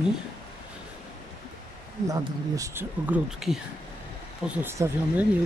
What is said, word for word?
Nadal jeszcze ogródki pozostawione.